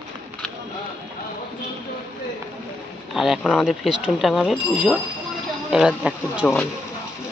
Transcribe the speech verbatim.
আর এখন আমাদের ফেস্টুন টাঙাবে পুজো। এবার দেখো জল